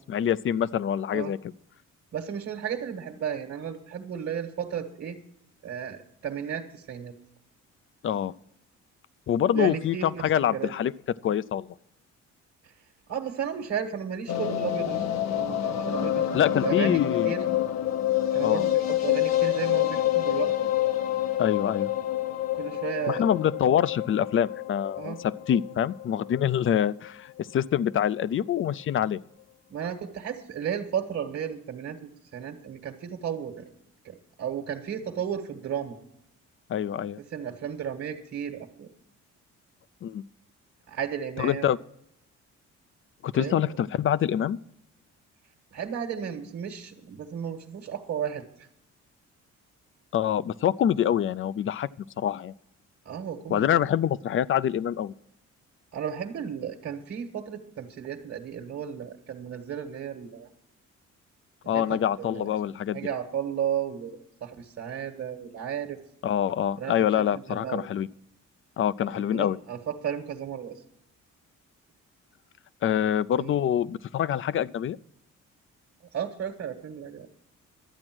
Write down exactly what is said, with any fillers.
اسماعيل ياسين مثلا ولا حاجه زي اه كده. بس مش من الحاجات اللي بحبها، يعني انا اللي بحبه اللي هي الفترة ايه، آه، تمانينات تسعينات. اه، وبرضه يعني في كتير كام من حاجه لعبد الحاجات. الحليم كانت كويسه والله. اه بس انا مش عارف، انا ماليش خلق الابيض واسود بصراحة، عشان الابيض لا واسود كان في. اغاني كتير كانوا برضو اه بيحطوا اغاني كتير زي ما هو بيحطوا دلوقتي، ايوه ايوه. كل ما احنا ما شوية. بنتطورش في الافلام، احنا اه ثابتين فاهم، واخدين ال- السيستم بتاع القديم وماشيين عليه. ما انا كنت حاسس اللي هي الفترة اللي هي الثمانينات والتسعينات ان كان في تطور، يعني كان- او كان في تطور في الدراما. ايوه ايوه. تحس ان افلام درامية كتير، أف- مم. عادل طب انت، امام. كنت لسه اقول لك، ايه، انت بتحب عادل امام؟ بحب عادل امام بس مش بس ما بشوفوش اقوى واحد. اه بس هو كوميدي قوي يعني، هو بيضحكني بصراحه يعني. اه هو وبعدين انا كوميدي. بحب مسرحيات عادل امام قوي. انا بحب ال... كان في فترة التمثيليات القديمة اللي هو اللي كان منزلة اللي هي ال... اللي هي اه نجا بتاعت عطله بقى والحاجات ناجي دي. عطا الله وصاحب السعادة والعارف. اه اه ثلاث ايوه، لا لا، مسلسلات بصراحه بحبها كانوا أوي. حلوين. اه كانوا حلوين قوي. أنا اتفرجت عليهم كذا مرة أصلا. آه برضو بتتفرج على حاجه اجنبيه؟ اه اتفرجت على فيلم ناجي عطا الله.